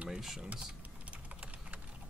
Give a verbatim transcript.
Formations.